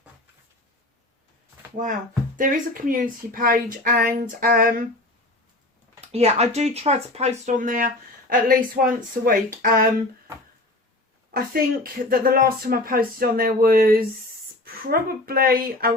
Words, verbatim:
Wow, there is a community page, and um, yeah, I do try to post on there at least once a week. Um, I think that the last time I posted on there was probably